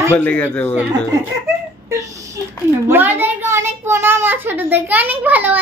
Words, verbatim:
বলে গেছে বলতো। বড়দেরকে অনেক প্রণাম আর ছোটদেরকে অনেক ভালোবাসা।